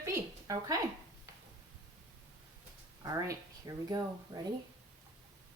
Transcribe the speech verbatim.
be. Okay. All right, here we go. Ready?